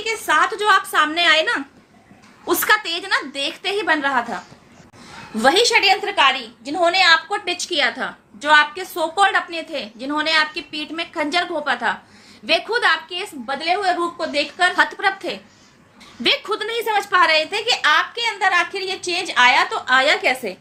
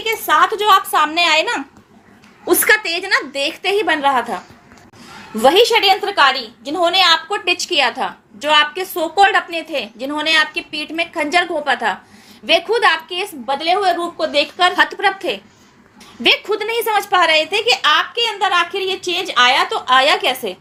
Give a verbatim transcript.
के साथ जो आप सामने आए ना, उसका तेज ना देखते ही बन रहा था। वही षड्यंत्रकारी जिन्होंने आपको टिच किया था, जो आपके सो कॉल्ड अपने थे, जिन्होंने आपकी पीठ में खंजर घोंपा था, वे खुद आपके इस बदले हुए रूप को देखकर हतप्रभ थे। वे खुद नहीं समझ पा रहे थे कि आपके अंदर आखिर ये चेंज आया तो आया कैसे।